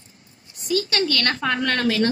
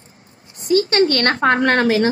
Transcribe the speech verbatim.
secant என்ன formula நம்ம என்ன